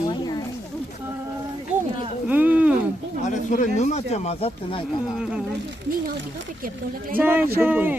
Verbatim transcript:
อืมอะไรそれ沼ちゃん混ざってないかなนี่ไงที่เขาไปเก็บตัวเล็กๆใช่ใช่